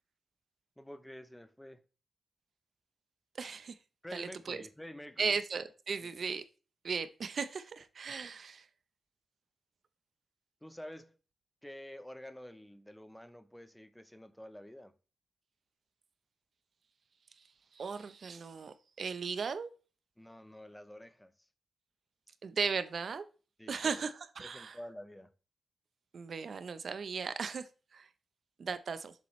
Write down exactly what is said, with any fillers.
No puedo creer, se me fue. Freddie Dale, tú Mercury, puedes. Freddie Mercury. Eso, sí, sí, sí, bien. ¿Tú sabes qué órgano del, del humano puede seguir creciendo toda la vida? Órgano, ¿el hígado? No, no, las orejas. ¿De verdad? Sí, crecen, crecen toda la vida. Vea, no sabía. Datazo.